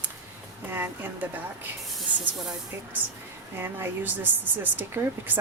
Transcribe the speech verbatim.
And in the back, this is what I picked. And I use this as a sticker because